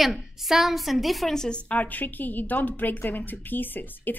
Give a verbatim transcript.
And sums and differences are tricky. You don't break them into pieces. It